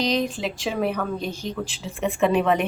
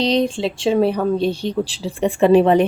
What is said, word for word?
इस लेक्चर में हम यही कुछ डिस्कस करने वाले